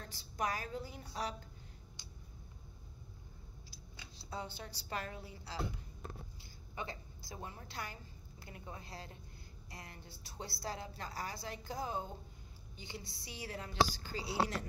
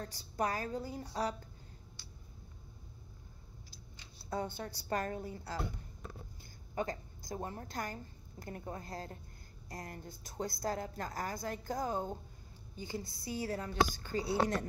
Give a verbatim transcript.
spiraling up. Oh, start spiraling up. Okay, so one more time. I'm gonna go ahead and just twist that up. Now, as I go, you can see that I'm just creating it